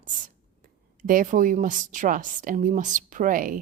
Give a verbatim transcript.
Therefore, we must trust and we must pray